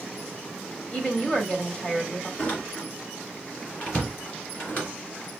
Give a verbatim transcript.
Even you are getting tired with